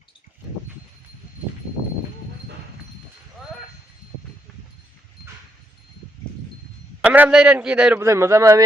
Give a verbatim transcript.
રામ રામ જઈ રહ્યા ને કી દાયરો બધા મજામાં.